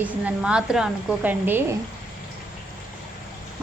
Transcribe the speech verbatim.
చేసిందని మాత్రం అనుకోకండి.